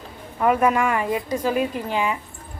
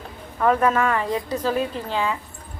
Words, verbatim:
அவ்வளோதானா? எட்டு சொல்லியிருக்கீங்க.